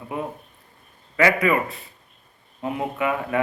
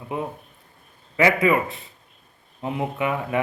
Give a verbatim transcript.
അപ്പോൾ പാട്രിയോട്ട്സ് മമ്മൂക്ക